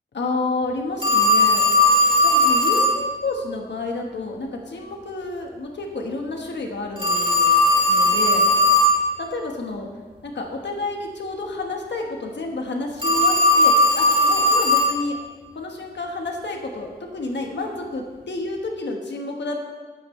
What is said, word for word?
ああ、ありますね。多分その U 字工事の場合だと、なんか沈黙も結構いろんな種類があるので、例えばそのなんかお互いにちょうど話したいこと全部話し終わって、あ、もう今別にこの瞬間話したいこと特にない満足っていう時の沈黙だ